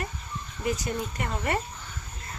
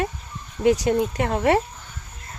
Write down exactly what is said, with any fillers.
বেছে নিতে হবে।